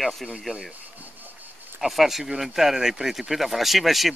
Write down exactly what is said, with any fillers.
fino in galera a farsi violentare dai preti pedofili. Sì, ma sì,